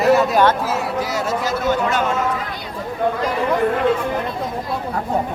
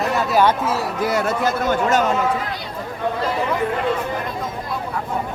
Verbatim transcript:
અહીંયા જે હાથી જે રથયાત્રામાં જોડાવાનો છે